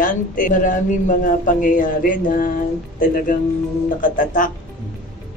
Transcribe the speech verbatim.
Maraming mga pangyayari na talagang nakatatak